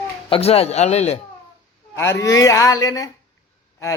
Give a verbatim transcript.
અક્ષરાજ આ લઈ લે, આ રી આ લે ને, આ